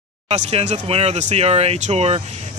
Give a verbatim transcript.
Ross Kenseth, winner of the C R A Tour.